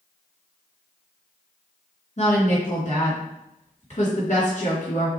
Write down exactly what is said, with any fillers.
Not a nickel, Dad. 'Twas the best joke you ever